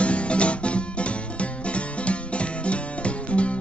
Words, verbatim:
(no speech)